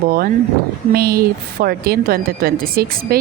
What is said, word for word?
Bon, May fourteenth, twenty twenty-six.